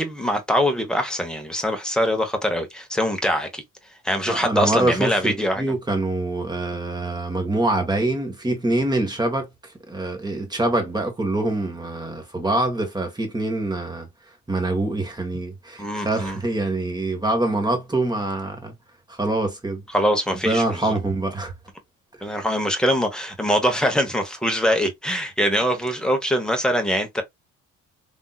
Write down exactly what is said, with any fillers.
مع التعود بيبقى احسن يعني، بس انا بحسها رياضه خطر قوي، بس هي ممتعه اكيد. يعني بشوف حد انا اصلا مره بيعملها شفت فيديو او حاجه. فيديو كانوا آه، مجموعه باين في اتنين الشبك آه، اتشبك بقى كلهم آه، في بعض، ففي اتنين آه، ما نجوا يعني. خ- امم يعني بعد ما نطوا ما خلاص كده. خلاص ما ربنا فيش بالظبط. يرحمهم بقى. يعني هو المشكله الم- الموضوع فعلا ما فيهوش بقى ايه، يعني هو ما فيهوش اوبشن مثلا، يعني انت